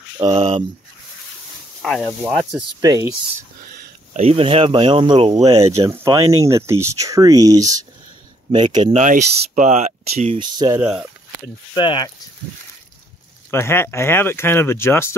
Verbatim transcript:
Um, I have lots of space. I even have my own little ledge. I'm finding that these trees make a nice spot to set up. In fact, I, ha I have it kind of adjustable.